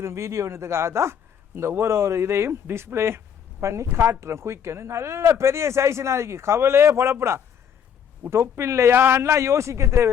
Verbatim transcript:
Video இதுக்காக தான் இந்த ஒவ்வொரு ஒரு இதையும் டிஸ்பிளே பண்ணி காட்டுறேன் குயிக்கன்னு. நல்ல பெரிய சைஸ்லாம் இருக்குது, கவலையே படப்படா. டொப் இல்லையான்லாம் யோசிக்க தேவை.